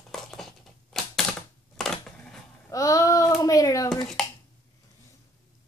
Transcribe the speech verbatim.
Oh, made it over.